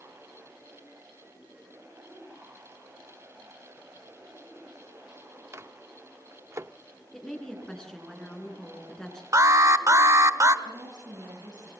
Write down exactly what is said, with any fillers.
It may be a question whether only the Dutch